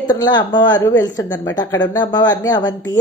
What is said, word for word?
క్షేత్రంలో అమ్మవారు వెలిసిందనమాట. అక్కడ ఉన్న అమ్మవారిని అవంతి